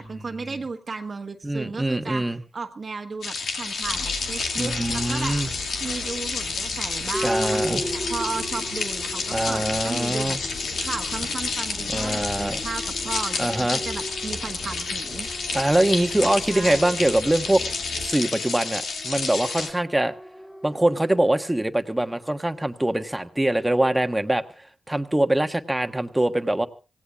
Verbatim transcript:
เป็นคนไม่ได้ดูการเมืองลึกซึ้งก็คือจะออกแนวดูแบบผ่านๆแบบเฟซบุ๊กแล้วก็แบบมีดูผลกระแสบ้างแต่พ่อชอบดูเขาก็เปิดก็มีดูข่าวค่ำๆตอนเย็นข้าวกับพ่อก็จะแบบมีผ่านๆหูอ่าแล้วอย่างนี้คืออ้อคิดยังไงบ้างเกี่ยวกับเรื่องพวกสื่อปัจจุบันอ่ะมันแบบว่าค่อนข้างจะบางคนเขาจะบอกว่าสื่อในปัจจุบันมันค่อนข้างทำตัวเป็นสารเตี้ยอะไรก็ว่าได้เหมือนแบบทำตัวเป็นราชการทำตัวเป็นแบบว่า